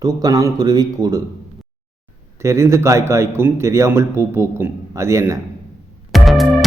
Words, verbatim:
தூக்கணாங்குருவி கூடு. தெரிந்து காய் காய்க்கும், தெரியாமல் பூ பூக்கும். அது என்ன?